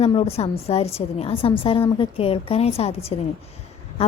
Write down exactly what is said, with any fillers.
നമ്മളോട് സംസാരിച്ചതിന്, ആ സംസാരം നമുക്ക് കേൾക്കാനായി സാധിച്ചതിന്